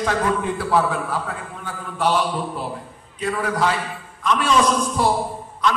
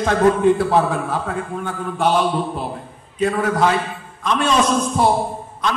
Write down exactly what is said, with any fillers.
Vote নিতে পারবেন না, আপনাকে কোনো না কোনো দালাল ধরতে হবে। কেন রে ভাই, আমি অসুস্থ,